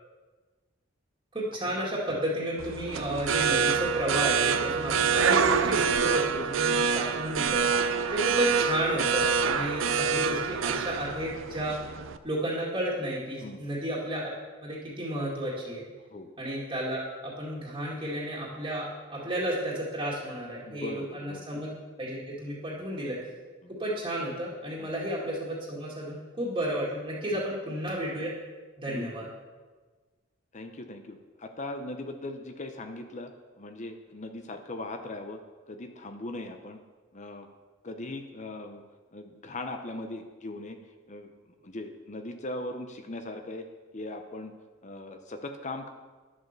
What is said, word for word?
खूप छान अशा पद्धतीने तुम्ही अ, जो नदीचा प्रवाह आहे त्याच्यातून आपण काही गोष्टी शिकू शकतो. जे तुम्ही स्टार्टिंग दिलं ते खूपच छान होतं आणि काही गोष्टी अशा आहेत ज्या लोकांना कळत नाही, की हं. नदी आपल्या मध्ये किती महत्त्वाची आहे हो. आणि त्याला आपण घाण केल्याने आपल्या आपल्यालाच त्याचा त्रास होणार आहे. हे बरोबर, लोकांना बरोबर. समजलं पाहिजे. ते तुम्ही पटवून दिलंय. हं. खूपच छान होतं आणि हो. मलाही आपल्यासोबत संवाद साधून खूप बरं वाटलं. नक्कीच आपण पुन्हा भेटूया. येस. धन्यवाद. Thank you, thank you. आता नदीबद्दल जे काही सांगितलं, म्हणजे नदीसारखं वाहत राहावं, कधी थांबू नये आपण. अ, कधीही अ, अ, घाण आपल्यामध्ये घेऊ नये. अ, म्हणजे नदीच्यावरून शिकण्यासारखं आहे, की आपण अ, सतत काम